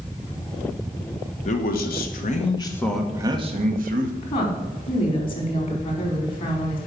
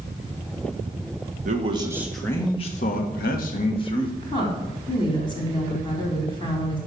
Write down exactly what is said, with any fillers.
There was a strange thought passing through... Huh, really, das ist ja wieder ein Frage, wo die Frau ist.